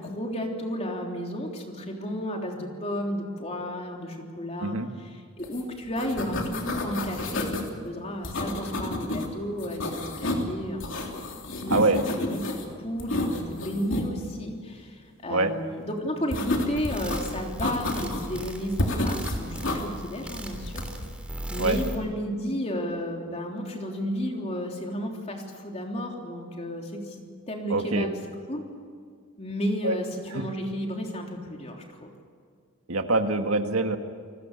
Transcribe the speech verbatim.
gros gâteaux là maison qui sont très bons à base de pommes, de poires, de chocolat. Mmh. Et où que tu ailles, il y aura toujours un café. Tu poseras cinquante grammes de gâteau avec un petit café. Un Ah ouais. Beaucoup, des beignets aussi. Ouais. Euh, donc non, pour les goûters, euh, ça va, les idées maison, ça va, parce que je suis pas au petit-déj, hein, bien sûr. Ouais. Mais pour le midi, euh, ben, moi je suis dans une ville où euh, c'est vraiment fast-food à mort. Donc euh, c'est que si t'aimes le kebab, OK. c'est cool. Mais Ouais. euh, si tu veux manger équilibré, c'est un peu plus dur, je trouve. Il y a pas de bretzel?